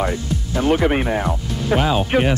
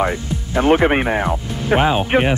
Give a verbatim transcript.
and look at me now. Wow, just, yes.